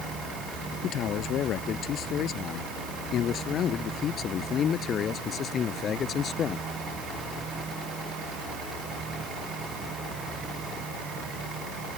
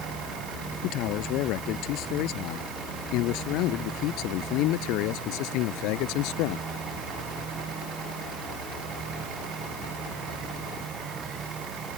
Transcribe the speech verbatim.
The towers were erected two stories high and were surrounded with heaps of inflamed materials consisting of faggots and straw.